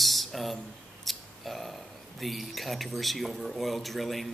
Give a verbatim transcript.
um, uh, the controversy over oil drilling